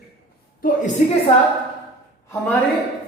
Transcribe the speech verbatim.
तो इसी के साथ हमारे